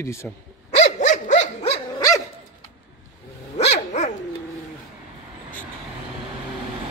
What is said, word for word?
Edison.